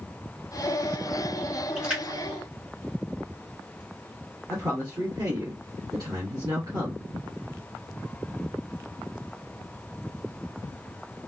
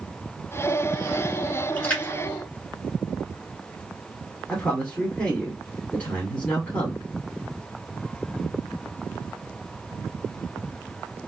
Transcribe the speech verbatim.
I promised to repay you. The time has now come.